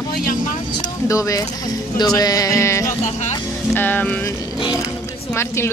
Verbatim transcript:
dove, dove um, Martin